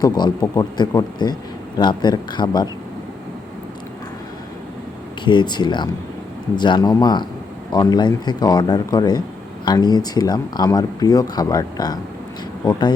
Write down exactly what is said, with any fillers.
তো গল্প করতে করতে রাতের খাবার খেয়েছিলাম। জানো মা, অনলাইন থেকে অর্ডার করে আনিয়েছিলাম আমার প্রিয় খাবারটা। ওটাই